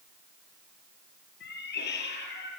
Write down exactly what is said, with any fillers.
(no speech)